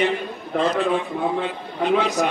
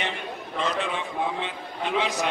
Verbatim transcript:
Doctor of Mohammad Anwar Saheb.